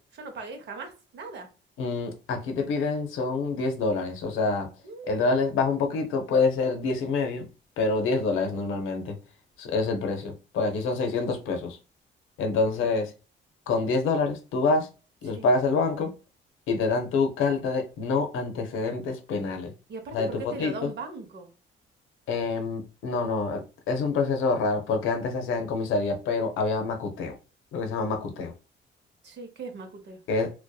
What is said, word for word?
Yo no pagué jamás nada. Mm, aquí te piden son diez dólares, o sea, el dólar les baja un poquito, puede ser diez y medio, pero diez dólares normalmente es es el precio, porque aquí son seiscientos pesos. Entonces, con diez dólares tú vas, los Sí. pagas al banco y te dan tu carta de no antecedentes penales. Y O sea, aparte, de ¿por tu qué te lo da un fotito. banco? Em, no, no, es un proceso raro, porque antes se hacía en comisaría, pero había macuteo, lo que se llama macuteo. Sí, ¿qué es macuteo? Que es